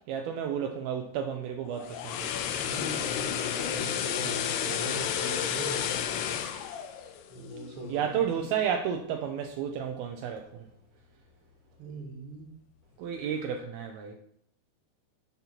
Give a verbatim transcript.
या तो मैं वो रखूँगा उत्तपम, मेरे को बहुत पसंद है। या तो डोसा या तो उत्तपम, मैं सोच रहा हूँ कौन सा रखूँ। कोई एक रखना है भाई।